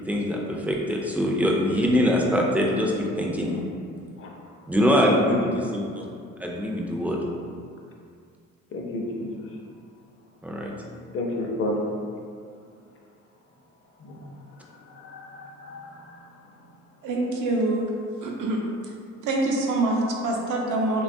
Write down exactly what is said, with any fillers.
things are perfected. So your healing has started. Just keep thinking. Do not agree with the symptom. Agree with the word. Thank you, Jesus. All right. Thank you, Father. Thank you. Thank you so much, Pastor Damola.